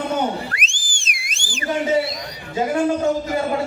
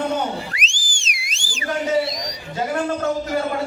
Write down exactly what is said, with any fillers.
ఎందుకంటే జగనన్న ప్రభుత్వం ఏర్పడి